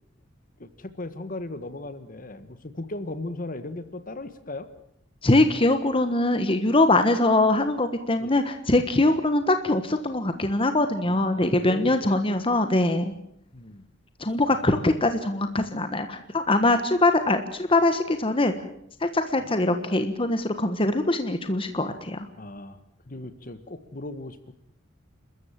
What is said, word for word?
그 체코의 헝가리로 넘어가는데 무슨 국경 검문소나 이런 게 또 따로 있을까요? 제 기억으로는 이게 유럽 안에서 하는 거기 때문에 제 기억으로는 딱히 없었던 것 같기는 하거든요. 근데 이게 몇 년 전이어서 네. 정보가 그렇게까지 정확하진 않아요. 아마 출발, 아, 출발하시기 전에 살짝 살짝 이렇게 인터넷으로 검색을 해보시는 게 좋으실 것 같아요. 아, 그리고 저 꼭 물어보고 싶은